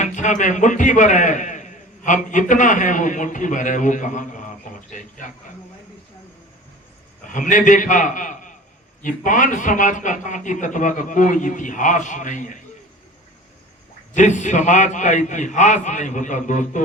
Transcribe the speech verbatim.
संख्या में मुट्ठी भर है, हम इतना है वो मुट्ठी भर है, वो कहां कहां पहुंच गए, क्या कर। हमने देखा ये पान समाज का तांती तत्वा का कोई इतिहास नहीं है। जिस समाज का इतिहास नहीं होता दोस्तों,